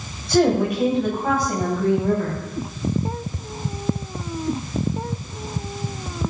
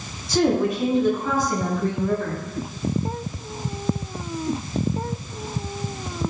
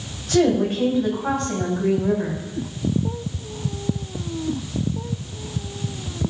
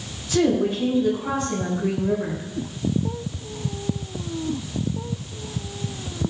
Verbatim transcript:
Soon we came to the crossing on Green River.